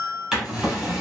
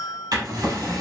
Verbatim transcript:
(no speech)